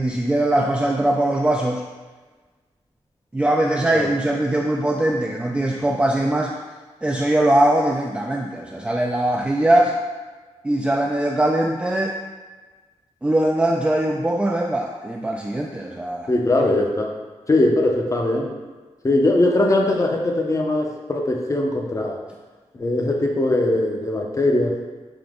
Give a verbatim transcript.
ni siquiera le has pasado el trapo a los vasos. Yo a veces hay un servicio muy potente que no tienes copas y demás, eso yo lo hago directamente, o sea, salen las vajillas y sale medio caliente, lo engancho ahí un poco y venga, y para el siguiente, o sea... Sí, claro, ya está. Sí, pero eso está bien. Sí, yo, yo creo que antes la gente tenía más protección contra ese tipo de, de bacterias.